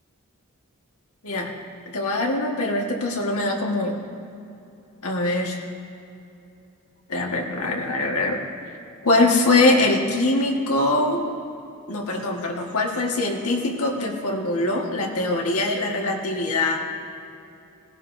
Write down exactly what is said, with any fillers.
Mira, te voy a dar una, pero este pues solo me da como, a ver, a ver, a ver, a ver, a ver. ¿Cuál fue el químico? No, perdón, perdón. ¿Cuál fue el científico que formuló la teoría de la relatividad?